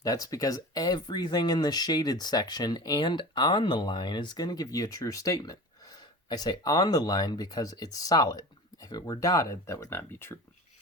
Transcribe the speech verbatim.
That's because everything in the shaded section and on the line is going to give you a true statement. I say on the line because it's solid. If it were dotted, that would not be true.